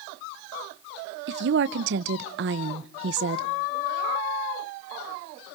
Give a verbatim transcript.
"If you are contented, I am," he said.